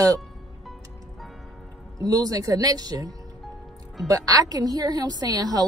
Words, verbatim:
uh, losing connection. But I can hear him saying hello.